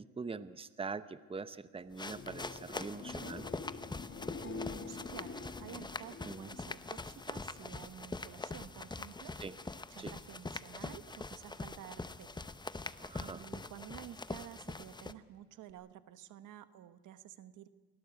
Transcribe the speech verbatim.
tipo de amistad que pueda ser dañina para el desarrollo emocional? Mm, sí, claro. Hay amistades que pueden ser tóxicas si hay manipulación, por ejemplo, Sí, sí, chantaje emocional o quizás falta de respeto. ajá, Y cuando una amistad hace que dependas mucho de la otra persona o te hace sentir